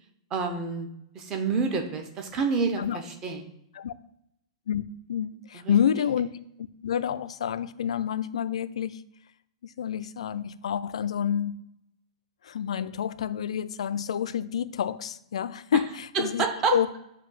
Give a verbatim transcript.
ähm, bisschen müde bist. Das kann jeder Genau. verstehen. Mhm, mhm. Müde Richtig. und ich würde auch sagen, ich bin dann manchmal wirklich wie soll ich sagen, ich brauche dann so 'n meine Tochter würde jetzt sagen, Social Detox, ja? Das ist so